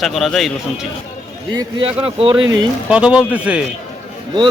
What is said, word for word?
করা যায় এই রসুনটি বিক্রি এখনো করিনি। কত বলতেছে?